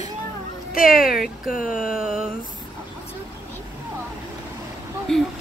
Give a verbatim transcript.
There it goes.